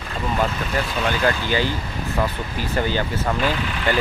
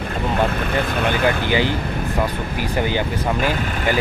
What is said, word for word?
अब हम बात करते हैं सोनालिका टी आई सात सौ तीस है भैया आपके सामने। पहले